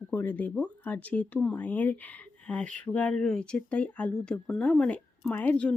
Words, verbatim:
করে দেব। আর যেহেতু মায়ের সুগার রয়েছে তাই আলু দেব না, মানে মায়ের জন্য